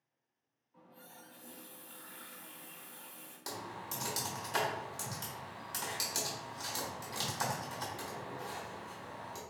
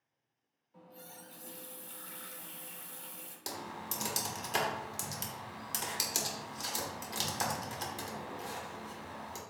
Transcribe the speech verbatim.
(no speech)